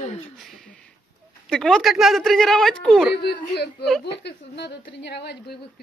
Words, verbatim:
Так вот как надо тренировать кур. Вот как надо тренировать боевых